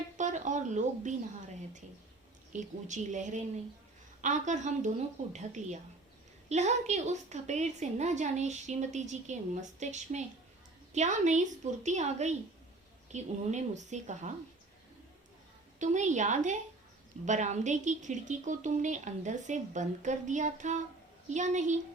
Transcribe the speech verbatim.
पर और लोग भी नहा रहे थे। एक ऊंची लहरें ने आकर हम दोनों को ढक लिया। लहर के उस थपेड़ से न जाने श्रीमती जी के मस्तिष्क में क्या नई स्फूर्ति आ गई कि उन्होंने मुझसे कहा, तुम्हें याद है बरामदे की खिड़की को तुमने अंदर से बंद कर दिया था या नहीं?